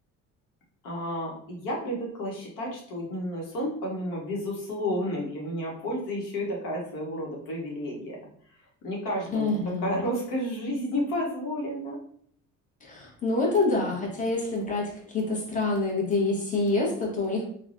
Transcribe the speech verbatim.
А, я привыкла считать, что дневной сон, помимо безусловной для меня пользы, еще и такая своего рода привилегия. Не каждому такая Мгм. роскошь жизни позволена. Ну, это да. Хотя, если брать какие-то страны, где есть сиеста, то у них